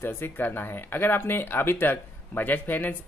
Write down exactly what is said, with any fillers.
तरह से करना है। अगर आपने अभी तक बजाज फाइनेंस